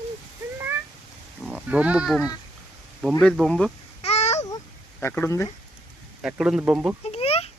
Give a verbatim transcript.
బొంబు బొంబు బొంబేది బొంబు ఎక్కడుంది ఎక్కడుంది బొంబు